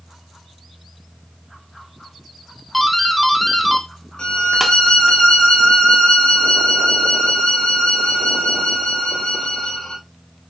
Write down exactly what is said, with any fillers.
(no speech)